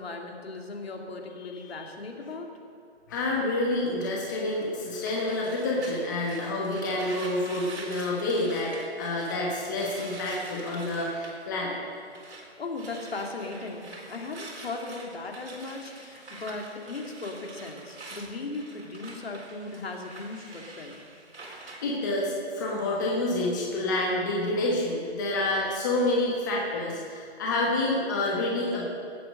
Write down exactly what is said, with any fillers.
Environmentalism you're particularly passionate about? I'm really interested in sustainable agriculture and how we can grow food in a way that uh, that's less impactful on the planet. Oh, that's fascinating. I haven't thought about that as much, but it makes perfect sense. The way we produce our food has a huge footprint. It does, from water usage to land degradation. There are so many factors. I have been uh, reading